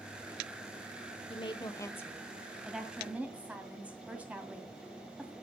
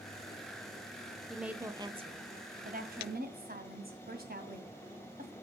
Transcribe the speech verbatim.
He made no answer, and after a minute's silence burst out with,